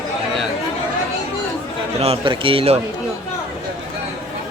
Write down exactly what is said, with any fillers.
Ayan. Ito naman per kilo.